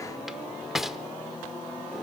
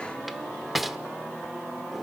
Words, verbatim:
(no speech)